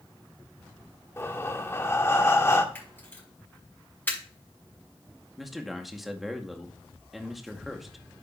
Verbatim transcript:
Mister Darcy said very little, and Mister Hurst